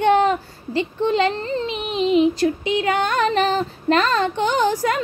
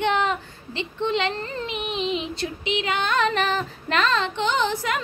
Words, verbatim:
దిక్కులన్నీ చుట్టిరానా నా కోసం